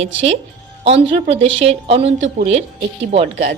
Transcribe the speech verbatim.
নিয়েছে অন্ধ্রপ্রদেশের অনন্তপুরের একটি বটগাছ।